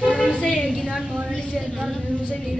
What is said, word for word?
Önümüze ilgilen, morali cezber, önümüze